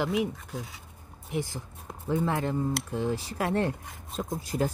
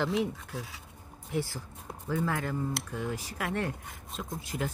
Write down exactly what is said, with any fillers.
그 배수, 물마름 그 시간을 조금 줄였습니다.